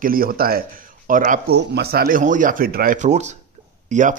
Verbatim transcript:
के लिए होता है। और आपको मसाले हों या फिर ड्राई फ्रूट्स या